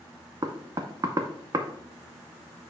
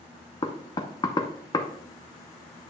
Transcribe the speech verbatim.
(no speech)